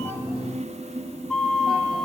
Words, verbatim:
(no speech)